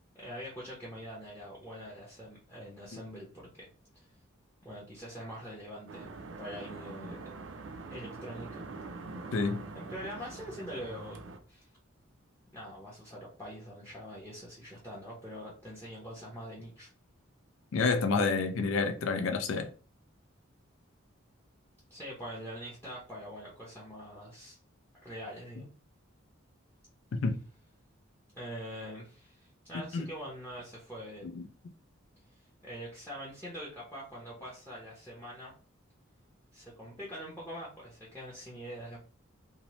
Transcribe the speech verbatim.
Eh, había escuchado que Maidana era buena en, asem en Assemble porque, bueno, quizás sea más relevante para la electrónica. Sí. En programación siento que no, vas a usar Python, Java y eso sí ya está, ¿no? Pero te enseñan cosas más de nicho. Y hoy está más de ingeniería electrónica, no sé. Sí, para el learnista, para, bueno, cosas más reales, ¿sí? eh, así que bueno, ese fue el, el examen. Siento que capaz cuando pasa la semana se complican un poco más, porque se quedan sin ideas